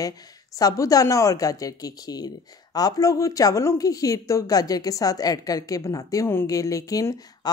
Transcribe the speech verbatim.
साबूदाना और गाजर की खीर। आप लोग चावलों की खीर तो गाजर के साथ ऐड करके बनाते होंगे, लेकिन